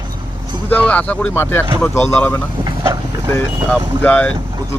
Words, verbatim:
সুবিধা হবে, আশা করি মাঠে এক কোনো জল দাঁড়াবে না, এতে পূজায় প্রচুর